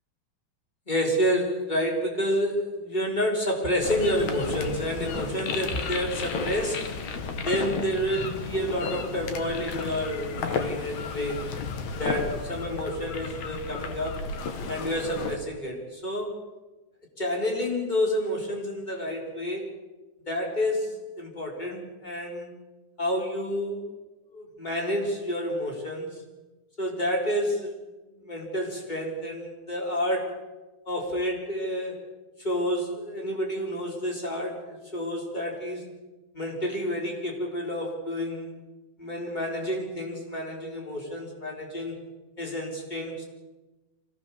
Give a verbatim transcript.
Yes, you're right, because you're not suppressing your emotions, and emotions, if they are suppressed, then there will be a lot of turmoil in your mind and brain, that some emotion is uh, coming up and you are suppressing it. So, channeling those emotions in the right way, that is important, and how you manage your emotions. So, that is mental strength, and the art of it uh, shows anybody who knows this art shows that he's mentally very capable of doing man- managing things, managing emotions, managing his instincts,